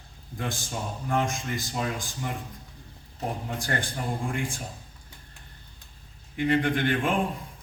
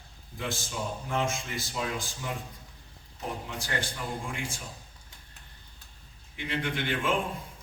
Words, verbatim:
da so našli svojo smrt pod Macesnovo gorico. In je nadaljeval